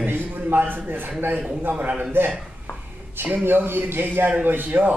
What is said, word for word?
이분 말씀에 상당히 공감을 하는데 지금 여기 이렇게 얘기하는 것이요.